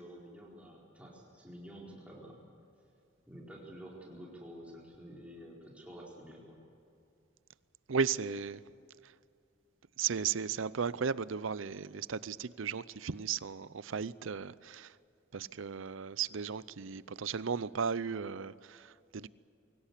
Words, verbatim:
Aluminium, là, enfin, c'est c'est mignon en tout cas, bah, mais pas toujours tout beau, tout rose, ça ne finit pas toujours assez bien, quoi. Oui, c'est c'est c'est- c'est un peu incroyable de voir les, les statistiques de gens qui finissent en, en faillite euh, parce que c'est des gens qui potentiellement n'ont pas eu euh, d'éducation